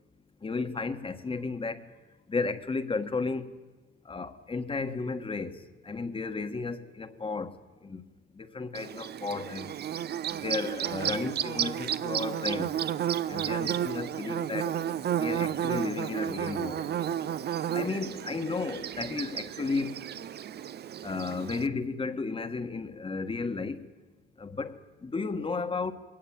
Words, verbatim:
You will find fascinating that they're actually controlling uh, entire human race. I mean, they're raising us in a pods, in different kinds of pods, and they're uh, running frequencies through our brains, and they're making us believe that we are actually living in a game mode. I mean, I know that is actually uh, very difficult to imagine in uh, real life. Uh, but do you know about